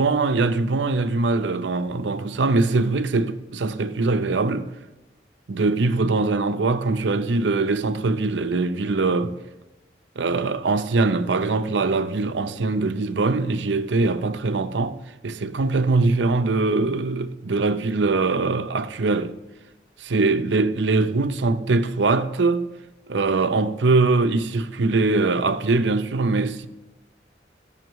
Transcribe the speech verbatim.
Bon, il y a du bon et il y a du mal dans, dans tout ça, mais c'est vrai que c'est, ça serait plus agréable de vivre dans un endroit, comme tu as dit, le- les centres-villes, les villes euh, euh, anciennes. Par exemple, la, la ville ancienne de Lisbonne, j'y étais il n'y a pas très longtemps, et c'est complètement différent de, de la ville euh, actuelle. C'est, les, les routes sont étroites, euh, on peut y circuler euh, à pied, bien sûr, mais si